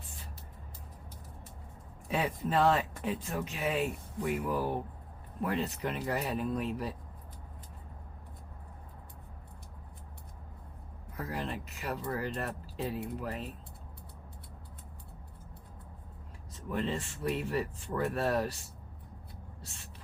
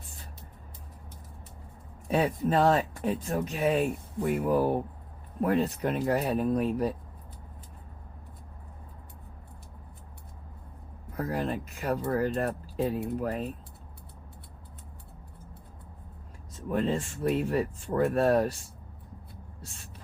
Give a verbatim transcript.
If not, it's okay. We will, we're just going to go ahead and leave it. We're going to cover it up anyway. So we'll just leave it for those.